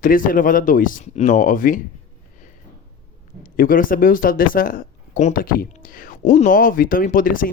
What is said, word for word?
treze elevado a dois, nove. Eu quero saber o resultado dessa conta aqui. O nove também poderia ser